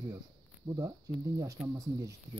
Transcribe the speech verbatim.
Bu da cildin yaşlanmasını geciktiriyor.